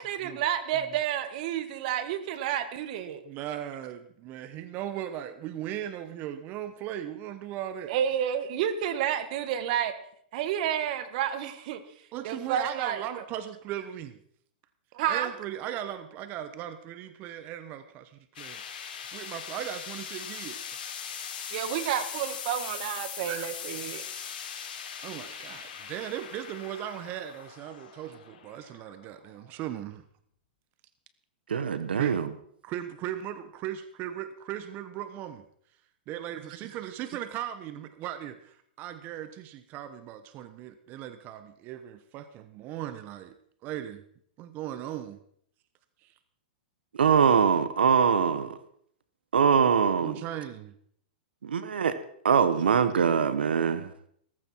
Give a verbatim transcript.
They did lock that down easy. Like, you cannot do that. Nah, man, he know what, like, we win over here. We don't play. We don't do all that. And you cannot do that. Like, he had brought me. What you mean? I got a lot of clutches players with me. Huh? And three D. I got a lot of I got a lot of three D players and a lot of clutches players. With my I got twenty-six kids. Yeah, we got twenty-four on our team, they said. Oh my God. Damn, this, this the ones I don't have though. See, I've been coaching football. That's a lot of goddamn children. God damn. Chris Chris Chris Chris Chris Middlebrook mama. That lady she finna she finna call me right there. I guarantee she called me about twenty minutes. That lady called me every fucking morning. Like, lady, what's going on? Oh, oh, oh. Train. Man, oh my God, man.